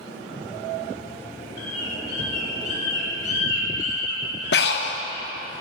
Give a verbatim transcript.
(no speech)